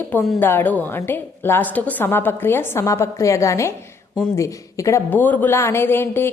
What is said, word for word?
పొందాడు అంటే లాస్ట్కు సమాపక్రియ సమాపక్రియగానే ఉంది. ఇక్కడ బూర్గుల అనేది ఏంటి?